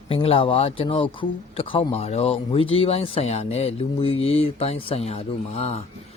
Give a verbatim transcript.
မင်္ဂလာပါကျွန်တော်အခုတစ်ခေါက်မှာတော့ငွေကြေးပိုင်းဆိုင်ရာနဲ့လူမှုရေးပိုင်းဆိုင်ရာတို့မှာ